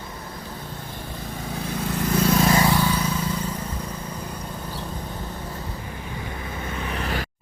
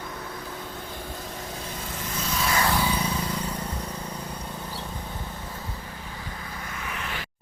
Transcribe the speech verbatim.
(no speech)